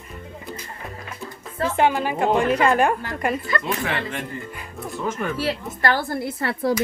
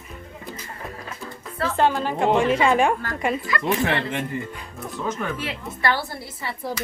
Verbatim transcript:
Zusammen dann kaputt nicht alle, du kannst. So schnell brennt die. So schnell brennt die. Tausend ist halt so